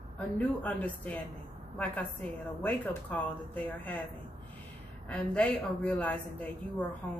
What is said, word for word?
a new understanding. Like I said, a wake-up call that they are having. And they are realizing that you are home.